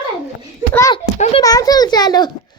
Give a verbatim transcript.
നമുക്ക് ഡാൻസ് കളിച്ചാലോ?